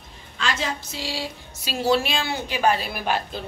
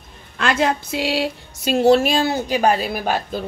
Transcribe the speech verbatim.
आज आपसे सिंगोनियम के बारे में बात करूँ।